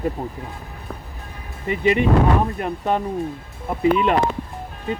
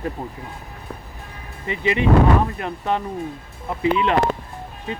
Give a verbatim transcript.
ਤੇ ਪਹੁੰਚਣਾ। ਤੇ ਜਿਹੜੀ ਆਮ ਜਨਤਾ ਨੂੰ अपील आ कि